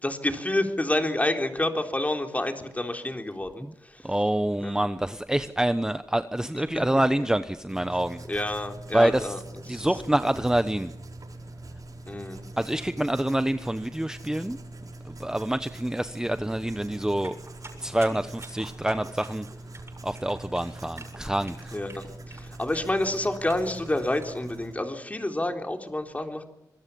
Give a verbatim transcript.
das Gefühl für seinen eigenen Körper verloren und war eins mit der Maschine geworden. Oh ja. Mann, das ist echt eine, das sind wirklich Adrenalin-Junkies in meinen Augen. Ja. Weil ja, das, ja. die Sucht nach Adrenalin. Mhm. Also ich krieg mein Adrenalin von Videospielen, aber manche kriegen erst ihr Adrenalin, wenn die so zweihundertfünfzig, dreihundert Sachen auf der Autobahn fahren. Krank. Ja. Aber ich meine, das ist auch gar nicht so der Reiz unbedingt. Also viele sagen, Autobahnfahren macht